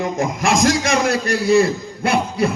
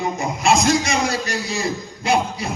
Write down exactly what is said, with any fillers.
को हासिल करने के लिए वक्त की